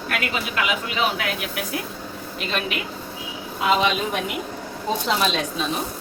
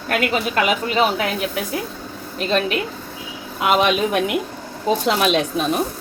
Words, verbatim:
కానీ కొంచెం కలర్ఫుల్గా ఉంటాయని చెప్పేసి ఇగోండి ఆవాలు ఇవన్నీ పోపు సామాన్లు వేస్తున్నాను.